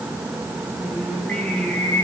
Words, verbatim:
(no speech)